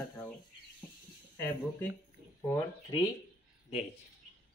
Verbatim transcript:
a book for three days.